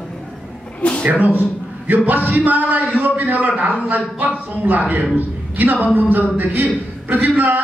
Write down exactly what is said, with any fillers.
हेर्नुहोस् यो पश्चिमालाई युरोपियनहरूलाई ढाल्नलाई पछौँ लागे हेर्नुहोस् किन भन्नुहुन्छ भनेदेखि पृथ्वीनारायण